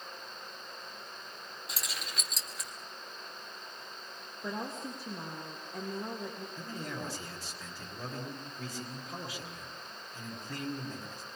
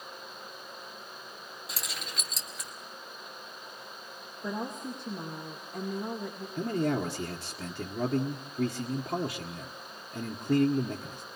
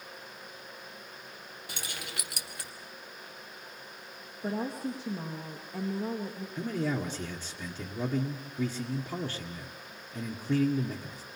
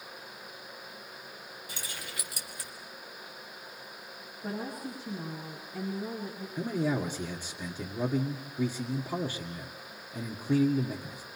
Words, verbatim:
But I'll see tomorrow, and then I'll let you... How many hours he had spent in rubbing, greasing, and polishing them, and in cleaning the mechanisms.